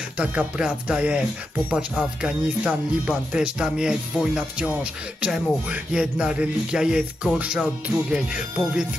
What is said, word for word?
Taka prawda jest, popatrz Afganistan, Liban, też tam jest wojna wciąż. Czemu jedna religia jest gorsza od drugiej? Powiedz